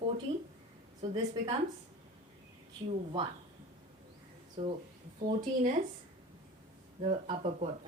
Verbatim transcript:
fourteen. So this becomes Q one. So fourteen is the upper quadrant.